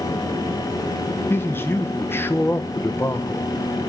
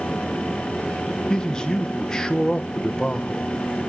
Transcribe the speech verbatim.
It is you who shore up the debacle.